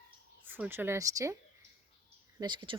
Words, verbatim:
ফুল চলে আসছে, বেশ কিছু